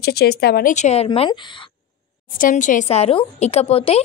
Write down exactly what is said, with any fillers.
చేస్తామని చైర్మన్ స్పష్టం చేశారు. ఇకపోతే